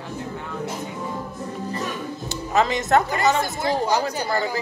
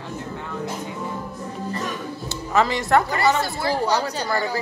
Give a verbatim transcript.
I mean, South Carolina is cool. I went to Murder Beach.